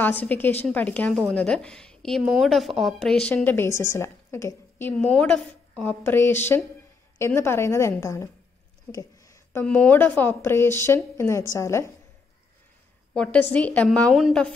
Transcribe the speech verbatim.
Classification പഠിക്കാൻ പോകുന്നത് ഈ മോഡ് ഓഫ് ഓപ്പറേഷൻ്റെ ബേസിസിലാണ്. ഓക്കെ, ഈ മോഡ് ഓഫ് ഓപ്പറേഷൻ എന്ന് പറയുന്നത് എന്താണ്? ഓക്കെ, അപ്പം മോഡ് ഓഫ് ഓപ്പറേഷൻ എന്ന് വെച്ചാൽ what is the amount of